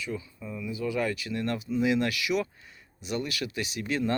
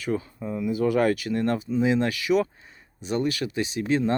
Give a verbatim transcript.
Незважаючи ні на, ні на що, залишити собі на